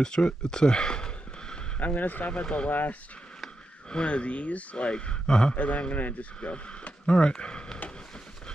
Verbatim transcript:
To it. It's a. I'm gonna stop at the last one of these, like, uh-huh. and then I'm gonna just go. All right.